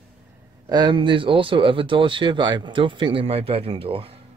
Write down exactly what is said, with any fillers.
Um, there's also other doors here, but I don't think they're my bedroom door.